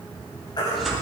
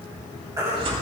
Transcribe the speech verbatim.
(no speech)